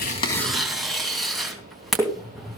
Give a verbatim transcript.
(no speech)